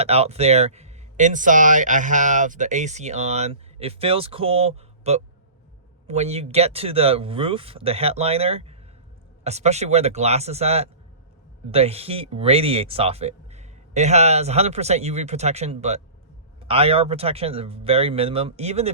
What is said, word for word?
out there. Inside, I have the A C on. It feels cool, but when you get to the roof, the headliner, especially where the glass is at, the heat radiates off it. It has one hundred percent U V protection, but I R protection is very minimum. Even if